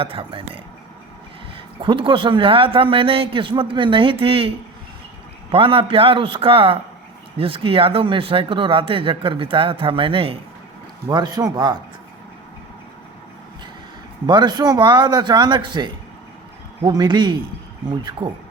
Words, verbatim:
था मैंने, खुद को समझाया था मैंने, किस्मत में नहीं थी पाना प्यार उसका जिसकी यादों में सैकड़ों रातें जगकर बिताया था मैंने। वर्षों बाद बरसों बाद अचानक से वो मिली मुझको।